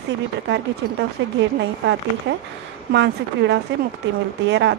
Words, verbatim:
किसी भी प्रकार की चिंता उसे घेर नहीं पाती है, मानसिक पीड़ा से मुक्ति मिलती है। राधे